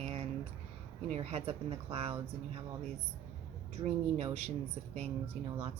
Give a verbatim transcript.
and, you know, your head's up in the clouds and you have all these dreamy notions of things, you know, lots